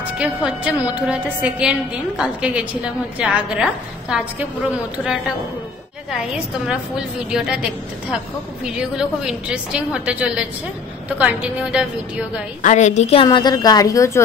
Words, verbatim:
আজকে হচ্ছে মথুরাতে সেকেন্ড দিন, কালকে গেছিলাম হচ্ছে আগ্রা, তো আজকে পুরো মথুরাটা ঘুরবো। গাইস তোমরা ফুল ভিডিওটা দেখতে থাকো, ভিডিওগুলো খুব ইন্টারেস্টিং হতে চলেছে, তো কন্টিনিউ দ্য ভিডিও গাইস। আর এদিকে আমাদের গাড়িও